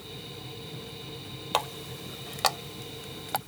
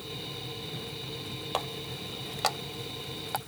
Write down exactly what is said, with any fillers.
(no speech)